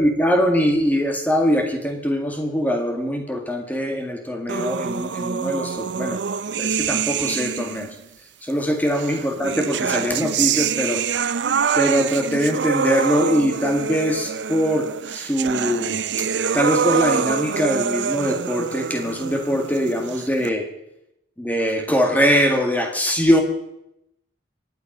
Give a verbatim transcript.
Claro, y, y he estado, y aquí ten, tuvimos un jugador muy importante en el torneo, en, en uno de los, bueno, es que tampoco sé de torneos, solo sé que era muy importante porque salían noticias, pero, pero traté de entenderlo y tal vez por su, tal vez por la dinámica del mismo deporte, que no es un deporte, digamos, de, de correr o de acción,